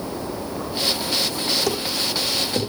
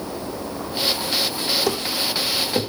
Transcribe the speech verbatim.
(no speech)